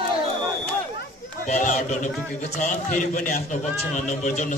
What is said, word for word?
बल out हुन पुगेको छ फेरि पनि आफ्नो पक्षमा नम्बर जोड्न